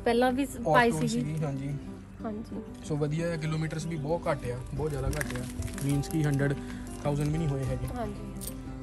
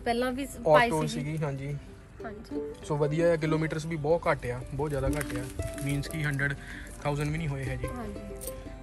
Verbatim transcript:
ਪਹਿਲਾਂ ਵੀ ਪਾਈ ਸੀਗੀ ਹਾਂਜੀ ਹਾਂਜੀ ਸੋ ਵਧੀਆ ਹੈ ਕਿਲੋਮੀਟਰਸ ਵੀ ਬਹੁਤ ਘੱਟ ਆ ਬਹੁਤ ਜ਼ਿਆਦਾ ਘੱਟ ਆ ਮੀਨਸ ਕਿ ਹੰਡਰਡ थाउजेंड ਵੀ ਨਹੀਂ ਹੋਏ ਹੈ ਜੀ ਹਾਂਜੀ